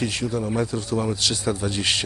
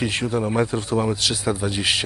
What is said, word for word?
pięć minut, a na metrów to mamy trzysta dwadzieścia.